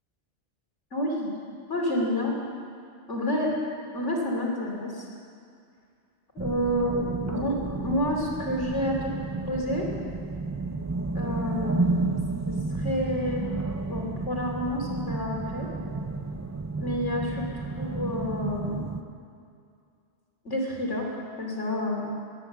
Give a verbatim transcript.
Ah oui, moi j'aime bien. En vrai, en vrai, ça m'intéresse. Euh, bon, moi, ce que j'ai à te proposer, euh, ce serait, bon, pour la romance, on verra après, mais il y a surtout euh, des thrillers, comme ça.